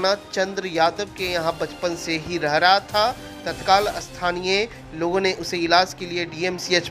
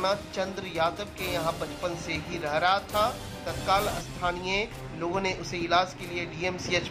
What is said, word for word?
चंद्र यादव के यहाँ बचपन से ही रह रहा था। तत्काल स्थानीय लोगों ने उसे इलाज के लिए डी एम सी एच